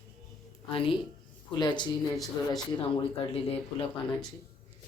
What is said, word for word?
आणि फुलाची नॅचरल अशी रांगोळी काढलेली आहे फुलापानाची.